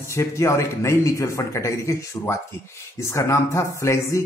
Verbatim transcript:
Shape किया और एक नई म्यूचुअल फंड कैटेगरी की शुरुआत की। इसका नाम था फ्लेक्सी